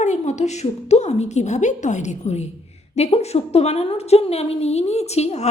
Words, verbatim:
এর মতো শুক্তো আমি কিভাবে তৈরি করি। দেখুন, শুক্তো বানানোর জন্য আমি নিয়ে নিয়েছি